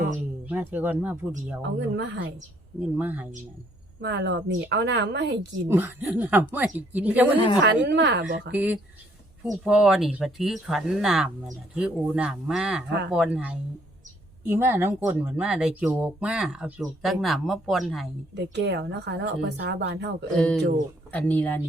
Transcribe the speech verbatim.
เออมาแต่ก่อนมาผู้เดียวเอาเงินมาให้เงินมาให้นั่นมารอบนี้เอาน้ำมาให้กินน้ำมาให้กินจะมันขันมาบ่ค่ะคือผู้พ่อนี่ก็ถือขันน้ำนั่นน่ะถือโอน้ำมามาป้อนให้อีมาน้ำก้นเหมือนมาได้โจกมาเอาโจกตั้งน้ำมาป้อนให้ได้แก้วนะคะแล้วเอาภาษาบ้านเฮาก็เอิ้นโจกอันนี้ล่ะ